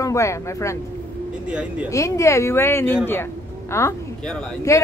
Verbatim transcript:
From where, my friend? India, India. India, we were in Kerala. India. Huh? Kerala, India. Kerala.